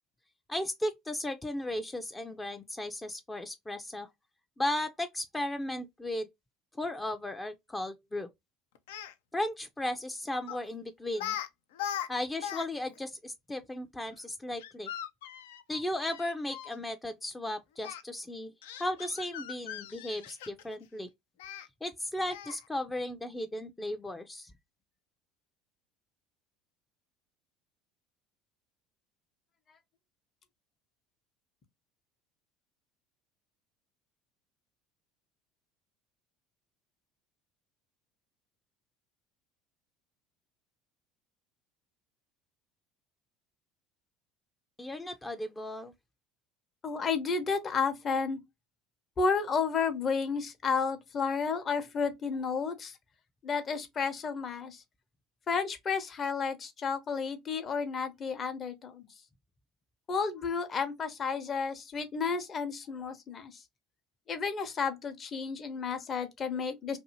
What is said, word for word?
I stick to certain ratios and grind sizes for espresso, but experiment with pour over or cold brew. French press is somewhere in between. I usually adjust steeping times slightly. Do you ever make a method swap just to see how the same bean behaves differently? It's like discovering the hidden flavors. You're not audible. Oh, I do that often. Pour over brings out floral or fruity notes that espresso mask. French press highlights chocolatey or nutty undertones. Cold brew emphasizes sweetness and smoothness. Even a subtle change in method can make this